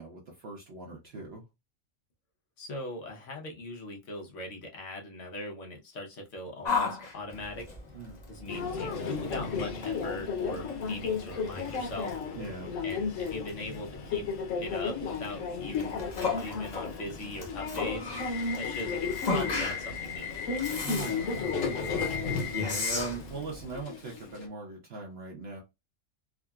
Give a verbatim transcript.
uh, with the first one or two. So a habit usually feels ready to add another when it starts to feel almost automatic. This means you do without much effort or needing to remind yourself. Yeah. And if you've been able to keep it up without even even on busy or tough days, that shows that it's fun to add something new. Yes. Um, well, listen, I won't take up any more of your time right now.